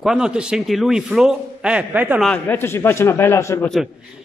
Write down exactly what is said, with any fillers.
Quando senti lui in flow, eh, aspetta, no, adesso si faccia una bella osservazione.